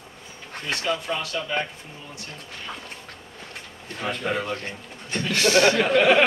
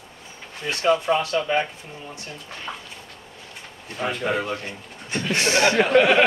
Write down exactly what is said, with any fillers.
We just got Frost out back if anyone wants him. He's much better looking.